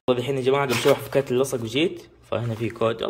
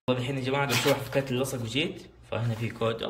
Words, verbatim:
الحين يا جماعه بنشوف فكات اللصق وجيت، فهنا في كود